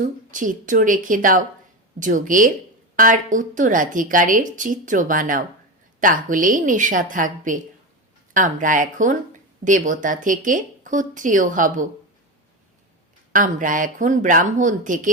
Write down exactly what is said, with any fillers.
চিত্র রেখে দাও, যোগের আর উত্তরাধিকারের চিত্র বানাও, তাহলেই নেশা থাকবে। আমরা এখন দেবতা থেকে ক্ষত্রিয় হব, আমরা এখন ব্রাহ্মণ থেকে